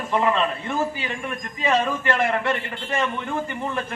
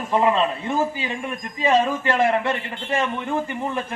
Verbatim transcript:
சொல்றேன் நான் இருபத்தி ரெண்டு லட்சத்தி அறுபத்தி ஏழாயிரம் பேர் கிட்டத்தட்ட இருபத்தி மூணு லட்சம்